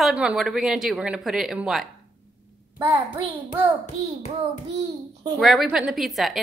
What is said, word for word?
Tell everyone, what are we going to do? We're going to put it in what? Where are we putting the pizza? In